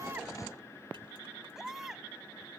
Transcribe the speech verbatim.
(no speech)